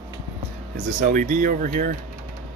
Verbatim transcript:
is this L E D over here.